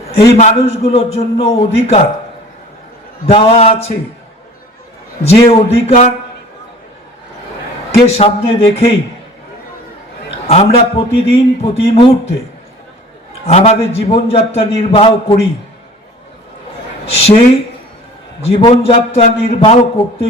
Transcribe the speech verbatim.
এই মানুষগুলোর জন্য অধিকার দেওয়া আছে, যে অধিকার কে সামনে রেখেই আমরা প্রতিদিন প্রতি মুহূর্তে আমাদের জীবনযাত্রা নির্বাহ করি। সেই জীবনযাত্রা নির্বাহ করতে